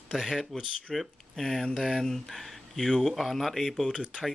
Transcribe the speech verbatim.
the head was stripped, and then you are not able to tighten